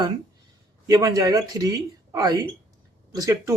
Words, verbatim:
ये बन जाएगा थ्री आई प्लस के टू